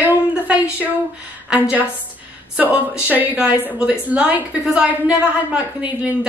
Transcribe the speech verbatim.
film the facial and just sort of show you guys what it's like, because I've never had microneedling